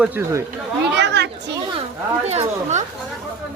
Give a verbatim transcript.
করছিস তুই? ভিডিও করছি।